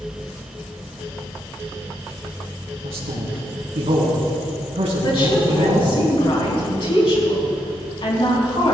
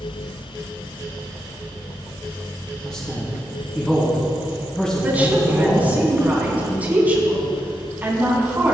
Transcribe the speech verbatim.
Evolve. But children seem bright and teachable, and not hard.